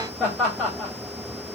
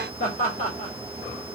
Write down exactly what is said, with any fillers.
(no speech)